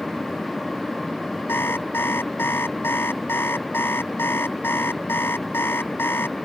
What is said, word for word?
(no speech)